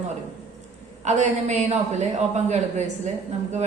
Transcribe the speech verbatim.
അത് കഴിഞ്ഞ് main ഓപ്പിൽ open കേൾ ബ്രേസിൽ നമുക്ക്